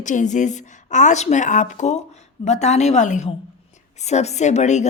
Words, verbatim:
Changes आज मैं आपको बताने वाली हूँ। सबसे बड़ी